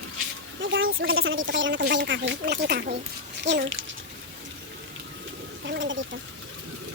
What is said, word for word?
Hey guys, maganda sana dito kaya lang natumba yung kahoy. Malaking kahoy. Yan o. Pero maganda dito.